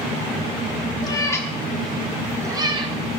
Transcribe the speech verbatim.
(no speech)